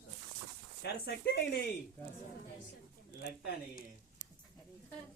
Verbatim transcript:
कर सकते हैं नहीं, लगता नहीं है।